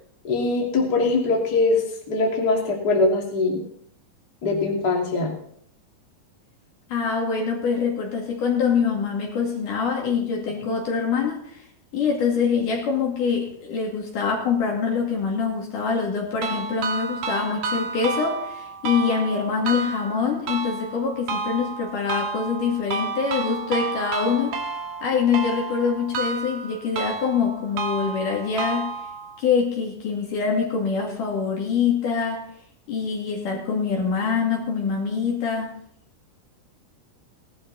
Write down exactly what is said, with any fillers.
Y tú, por ejemplo, ¿qué es de lo que más te acuerdas así de tu infancia? Ah, bueno, pues recuerdo así cuando mi mamá me cocinaba y yo tengo otra hermana y entonces ella como que le gustaba comprarnos lo que más nos gustaba a los dos. Por ejemplo, a mí me gustaba mucho el queso y a mi hermano el jamón, entonces como que siempre nos preparaba cosas diferentes, el gusto de cada uno. Ay, no, yo recuerdo mucho eso y yo quisiera como, como volver allá, que, que, que me hiciera mi comida favorita y estar con mi hermano, con mi mamita.